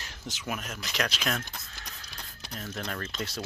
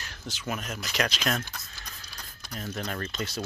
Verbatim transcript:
This one I had my catch can, and then I replaced it